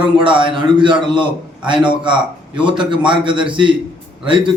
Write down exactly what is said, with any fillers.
కూడా ఆయన అడుగుజాడల్లో ఆయన ఒక యువతకి మార్గదర్శి, రైతు